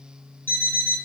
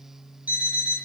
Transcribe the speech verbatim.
(no speech)